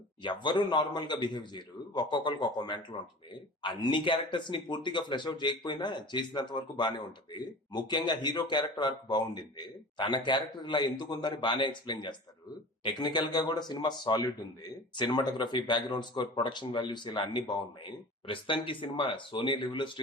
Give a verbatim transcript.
ఎవ్వరూ నార్మల్ గా బిహేవ్ చేయరు. ఒక్కొక్కరికి ఒక్కో మెంటల్ ఉంటుంది. అన్ని క్యారెక్టర్స్ ని పూర్తిగా ఫ్లెష్ అవుట్ చేయకపోయినా చేసినంత వరకు బానే ఉంటది. ముఖ్యంగా హీరో క్యారెక్టర్ ఆర్క్ బాగుండింది. తన క్యారెక్టర్ ఇలా ఎందుకు ఉందని బానే ఎక్స్ప్లెయిన్ చేస్తారు. టెక్నికల్ గా కూడా సినిమా సాలిడ్ ఉంది. Cinematography, background score, production values ఇలా అన్ని బాగున్నాయి. ప్రస్తుతానికి సినిమా సోనీ లెవెల్